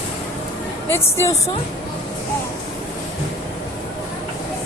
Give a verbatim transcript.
Ne istiyorsun?